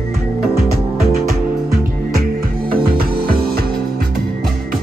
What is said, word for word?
(no speech)